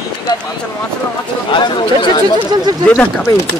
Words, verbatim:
चल चल चल चल चल दे धक्का पे